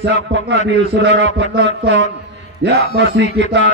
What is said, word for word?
sang pengadil, saudara penonton. Ya, masih kita